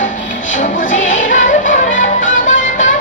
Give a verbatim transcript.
সবুজের